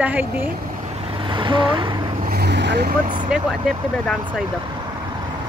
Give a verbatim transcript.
هيدي هون القدس. ليكوا قد ايه بتبعد عن صيدا.